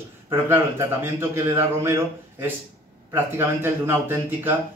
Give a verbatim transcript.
Pero claro, el tratamiento que le da Romero es prácticamente el de una auténtica